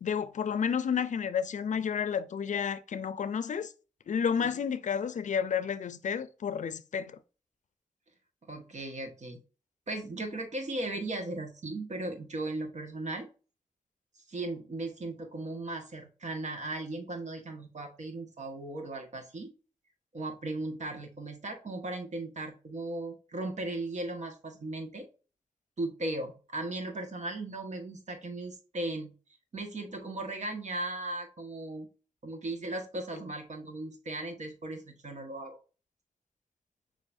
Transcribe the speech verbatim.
de por lo menos una generación mayor a la tuya que no conoces, lo más indicado sería hablarle de usted por respeto. Ok, ok. Pues yo creo que sí debería ser así, pero yo en lo personal sien- me siento como más cercana a alguien cuando, digamos, voy a pedir un favor o algo así, o a preguntarle cómo está, como para intentar como romper el hielo más fácilmente, tuteo. A mí en lo personal no me gusta que me usten, me siento como regañada, como, como que hice las cosas mal cuando me ustean, entonces por eso yo no lo hago.